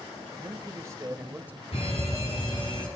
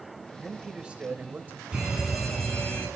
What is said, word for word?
Then Peter stood and looked at them.